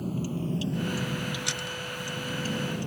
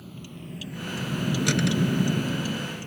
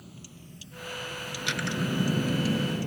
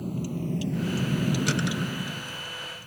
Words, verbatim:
(no speech)